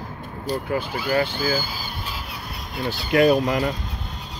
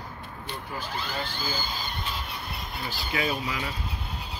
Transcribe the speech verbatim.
Go across the grass here in a scale manner.